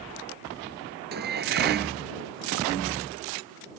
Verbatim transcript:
(no speech)